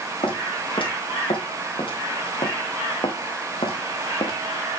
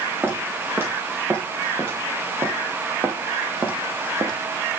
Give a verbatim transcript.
(no speech)